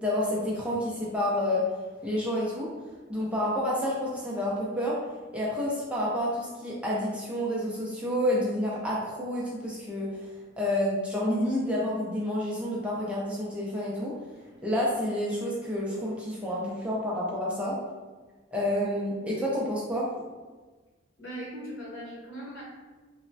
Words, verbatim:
d'avoir cet écran qui sépare euh, les gens et tout. Donc par rapport à ça, je pense que ça fait un peu peur. Et après aussi par rapport à tout ce qui est addiction, réseaux sociaux, et devenir accro et tout, parce que euh, genre limite d'avoir des démangeaisons, de ne pas regarder son téléphone et tout. Là, c'est les choses que je trouve qui font un peu peur par rapport à ça. Euh, et toi, t'en penses quoi? Bah écoute, je partage quand même